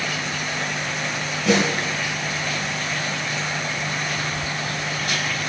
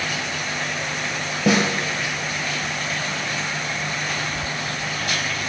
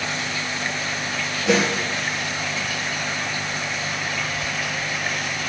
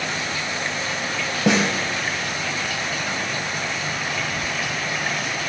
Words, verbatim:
(no speech)